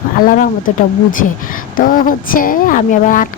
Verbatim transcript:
আল্লাহর রহমতে ওটা বুঝে। তো হচ্ছে আমি আবার আট